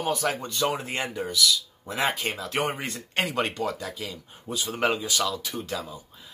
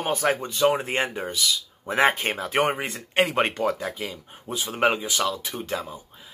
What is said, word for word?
Almost like with Zone of the Enders, when that came out. The only reason anybody bought that game was for the Metal Gear Solid two demo.